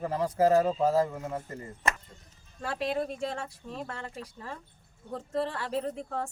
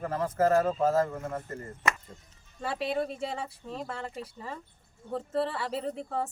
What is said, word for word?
నమస్కారాలు, పాదాభివందనాలు తెలియజేస్తున్నాను. నా పేరు విజయలక్ష్మి బాలకృష్ణ. గుర్తూరు అభివృద్ధి కోసం